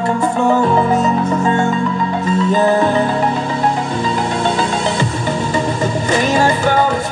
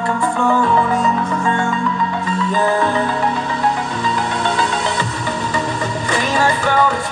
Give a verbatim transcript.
I'm floating through the air. The pain I felt is